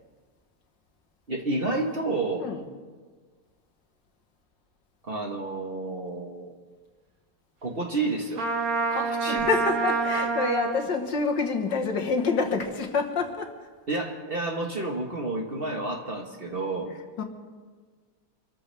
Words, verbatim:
いや、意外と、うん、あのー、心地いいですよ。心地いいです。いや、私は中国人に対する偏見だったかしら。いや、いや、もちろん僕も行く前はあったんですけど、